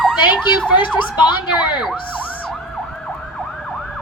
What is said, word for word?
Thank you, first responders.